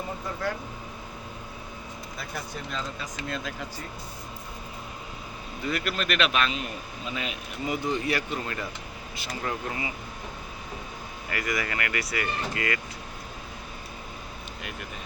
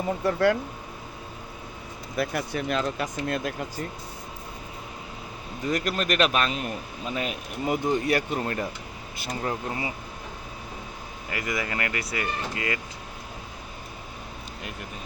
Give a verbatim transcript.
কেমন করবেন দেখাচ্ছি আমি আরো কাছে নিয়ে দেখাচ্ছি দুই একের মধ্যে এটা ভাঙমু মানে মধু ইয়া করবো এটা সংগ্রহ করবো এই যে দেখেন এটা হচ্ছে গেট এই যে